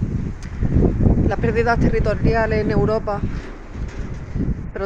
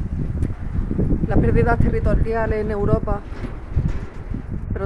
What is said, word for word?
las pérdidas territoriales en Europa, pero